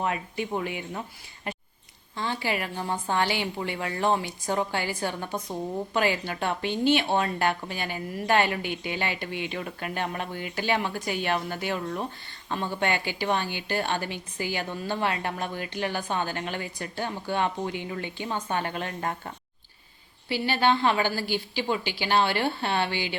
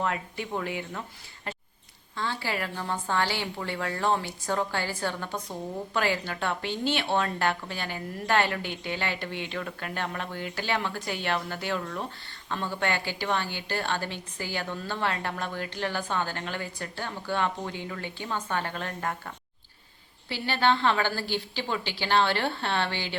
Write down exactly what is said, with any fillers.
അടിപൊളിയായിരുന്നു. ആ കിഴങ്ങ് മസാലയും പുളിവെള്ളവും മിക്സറൊക്കെ അതിൽ ചേർന്നപ്പോൾ സൂപ്പറായിരുന്നു കേട്ടോ. അപ്പോൾ ഇനി ഉണ്ടാക്കുമ്പോൾ ഞാൻ എന്തായാലും ഡീറ്റെയിൽ ആയിട്ട് വീഡിയോ എടുക്കേണ്ടത്. നമ്മളെ വീട്ടിൽ നമുക്ക് ചെയ്യാവുന്നതേ ഉള്ളൂ. നമുക്ക് പാക്കറ്റ് വാങ്ങിയിട്ട് അത് മിക്സ് ചെയ്യുക, അതൊന്നും വേണ്ട. നമ്മളെ വീട്ടിലുള്ള സാധനങ്ങൾ വെച്ചിട്ട് നമുക്ക് ആ പൂരീൻ്റെ ഉള്ളിലേക്ക് മസാലകൾ ഉണ്ടാക്കാം. പിന്നെ ഇതാ അവിടെ നിന്ന് ഗിഫ്റ്റ് പൊട്ടിക്കണ ആ ഒരു വീഡിയോ